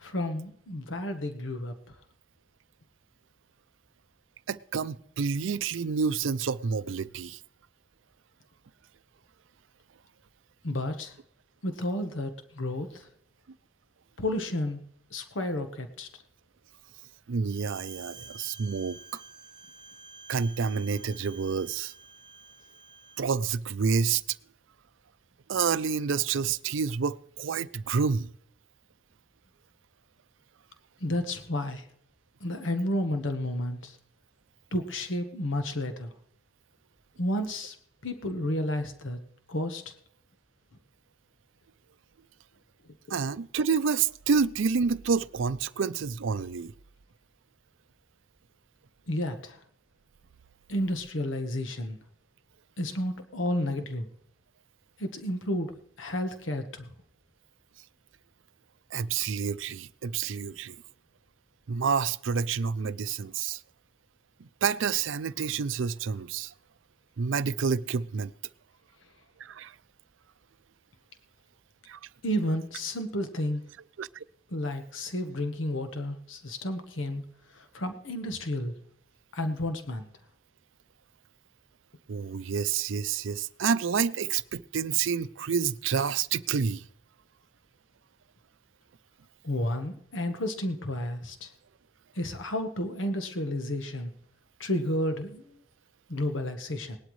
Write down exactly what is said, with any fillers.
from where they grew up. A completely new sense of mobility. But with all that growth, pollution skyrocketed. Yeah, yeah, yeah. Smoke, contaminated rivers, toxic waste. Early industrial cities were quite grim. That's why the environmental movement took shape much later. Once people realized the cost, And today we're still dealing with those consequences only. yet industrialization is not all negative. It's improved healthcare too. Absolutely, absolutely. Mass production of medicines, better sanitation systems, medical equipment. Even simple things like safe drinking water system came from industrial advancement. Oh, yes, yes, yes. And life expectancy increased drastically. One interesting twist is how to industrialization triggered globalization.